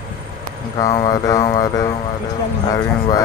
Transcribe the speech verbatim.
गाँव वाले गाँव वाले